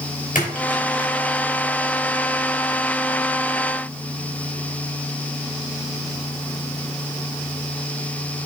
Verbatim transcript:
(no speech)